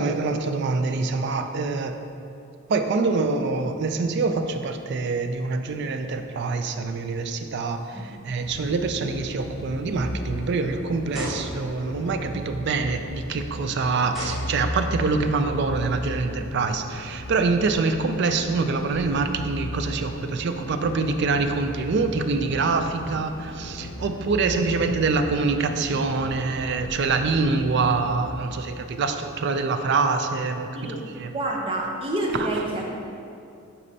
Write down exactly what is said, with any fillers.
avete un'altra domanda, Elisa, ma eh, poi quando uno, nel senso io faccio parte di una junior enterprise alla mia università, eh, ci sono le persone che si occupano di marketing, però io nel complesso non ho mai capito bene di che cosa, cioè a parte quello che fanno loro nella junior enterprise, però inteso nel complesso uno che lavora nel marketing che cosa si occupa? Si occupa proprio di creare i contenuti, quindi grafica, oppure semplicemente della comunicazione, cioè la lingua, non so se hai capito, la struttura della frase, ho capito bene. Guarda, io direi che